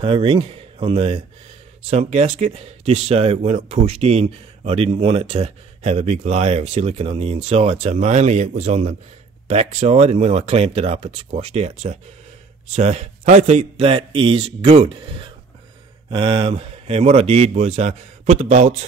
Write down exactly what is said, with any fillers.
O-ring on the sump gasket, just so when it pushed in, I didn't want it to have a big layer of silicone on the inside. So mainly it was on the back side, and when I clamped it up, it squashed out. So, so hopefully that is good. Um, and what I did was uh, put the bolts